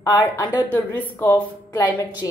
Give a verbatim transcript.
are under the risk of climate change.